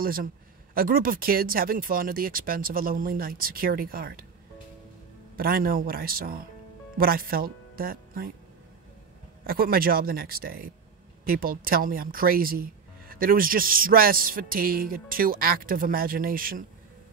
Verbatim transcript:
A group of kids having fun at the expense of a lonely night security guard. But I know what I saw, what I felt that night. I quit my job the next day. People tell me I'm crazy, that it was just stress, fatigue, a too active imagination.